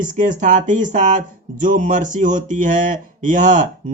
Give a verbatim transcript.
इसके साथ ही साथ जो मर्सी होती है यह